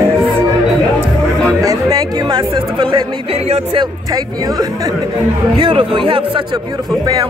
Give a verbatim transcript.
And thank you, my sister, for letting me videotape you. Beautiful. You have such a beautiful family.